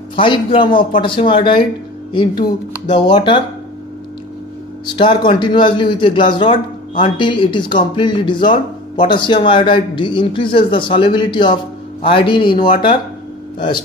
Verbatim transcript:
five grams of potassium iodide into the water. Stir continuously with a glass rod until it is completely dissolved. Potassium iodide increases the solubility of iodine in water. Uh,